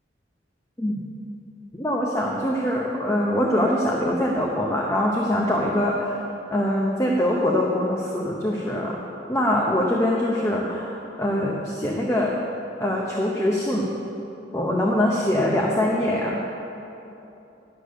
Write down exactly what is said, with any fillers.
嗯。那我想就是，呃，我主要是想留在德国嘛，然后就想找一个，嗯、在德国的公司，就是那我这边就是，呃，写那个呃求职信，我能不能写两三页呀？